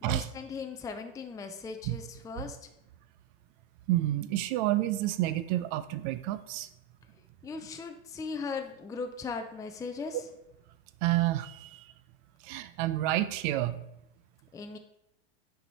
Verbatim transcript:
I sent him seventeen messages first. Hmm. Is she always this negative after breakups? You should see her group chat messages. Uh, I'm right here. Any